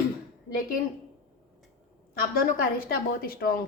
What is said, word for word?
लेकिन आप दोनों का रिश्ता बहुत ही स्ट्रॉन्ग